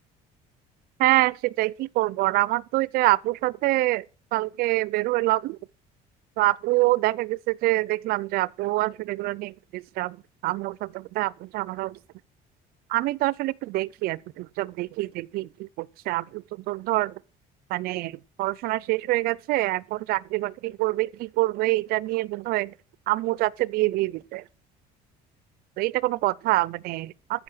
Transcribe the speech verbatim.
হ্যাঁ, সেটাই কি করবো। আর আমার তো ওই যে আপুর সাথে কালকে বের হইলাম, তো আপু দেখা গেছে যে দেখলাম যে আপু আসলে এগুলো নিয়ে একটু ডিস্টার্ব। আম্মুর সাথে সাথে আপু ঝামেলা হচ্ছে। আমি তো আসলে একটু দেখি আর কি, চুপচাপ দেখি দেখি কি করছে। আপু তো তোর ধর মানে পড়াশোনা শেষ হয়ে গেছে, এখন চাকরি বাকরি করবে কি করবে এটা নিয়ে বোধহয় আম্মু চাচ্ছে বিয়ে দিয়ে দিতে। তো এটা কোনো কথা? মানে